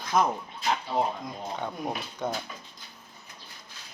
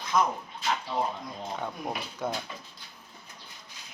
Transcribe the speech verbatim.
เข้าตัดออกครับผมก็